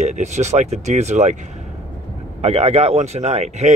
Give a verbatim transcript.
It's just like the dudes are like, I, I got one tonight. Hey,